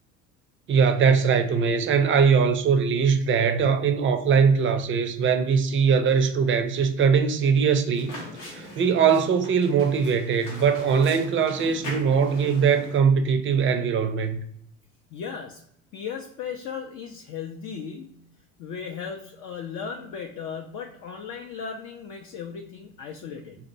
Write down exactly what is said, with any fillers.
Yeah, that's right, Umesh. And I also realized that uh, in offline classes, when we see other students studying seriously, we also feel motivated. But online classes do not give that competitive environment. Yes, peer pressure is healthy, way helps uh, learn better, but online learning makes everything isolated.